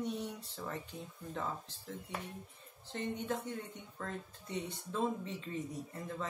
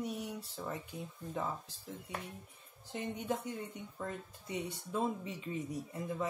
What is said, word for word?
So I came from the office today. So in the docu reading for today is don't be greedy. And the